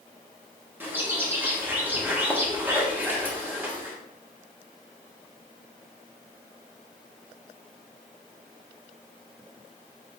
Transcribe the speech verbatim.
(no speech)